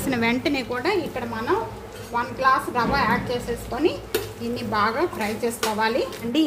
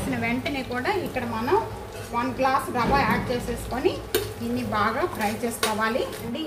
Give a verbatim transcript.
వెంటనే కూడా ఇక్కడ మనం వన్ గ్లాస్ రవ్వ యాడ్ చేసేసుకొని దీన్ని బాగా ఫ్రై చేసుకోవాలి అండి.